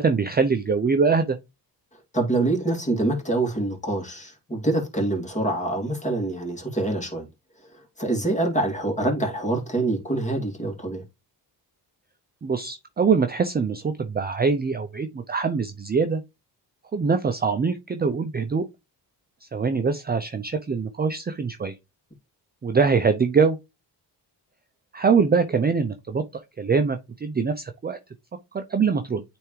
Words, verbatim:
بيخلّي الجو يبقى أهدى. طب لو لقيت نفسي اندمجت أوي في النقاش وابتديت أتكلم بسرعة أو مثلًا يعني صوتي عِلى شوية، فإزاي أرجع الحو أرجّع الحوار تاني يكون هادي كده وطبيعي؟ بُص، أول ما تحس إن صوتك بقى عالي أو بقيت متحمس بزيادة، خُد نفس عميق كده وقُل بهدوء ثواني بس عشان شكل النقاش سِخن شوية، وده هيهدّي الجو. حاول بقى كمان إنك تبطّأ كلامك وتدّي نفسك وقت تفكّر قبل ما ترُد،